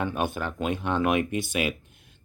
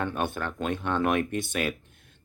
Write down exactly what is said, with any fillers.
การออกสลากหวยฮานอยพิเศษ